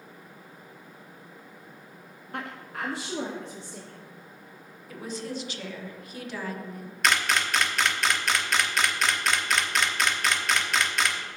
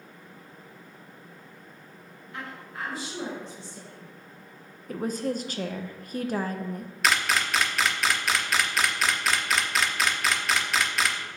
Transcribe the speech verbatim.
I, I'm sure I was mistaken. It was his chair. He died in it.